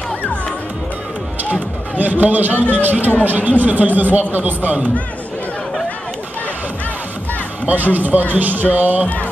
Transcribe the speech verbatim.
Niech koleżanki krzyczą, może im się coś ze Sławka dostanie. Masz już dwadzieścia...